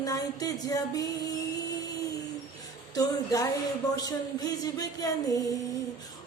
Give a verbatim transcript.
নাইতে যাবি তোর গায়ে বসন ভিজবে কেনে